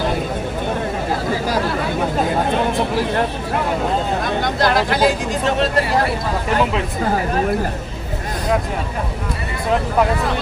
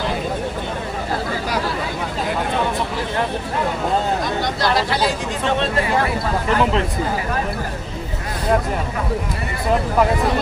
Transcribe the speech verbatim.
मुंबईत